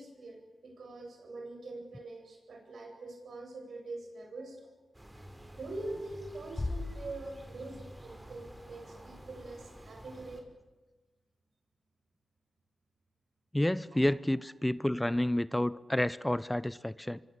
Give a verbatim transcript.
fear because money can finish, but life responsibilities never stop. Do you think constant fear of losing anything makes people less happy today? Yes, fear keeps people running without rest or satisfaction.